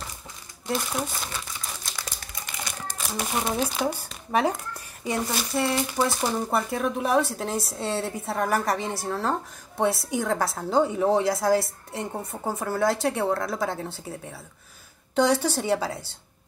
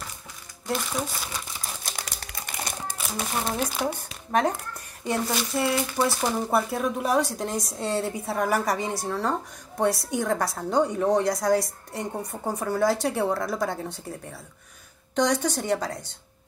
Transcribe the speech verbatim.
de estos, un forro de estos, ¿vale? Y entonces pues con cualquier rotulador, si tenéis eh, de pizarra blanca bien y si no, no, pues ir repasando y luego ya sabéis, en, conforme lo ha hecho hay que borrarlo para que no se quede pegado. Todo esto sería para eso.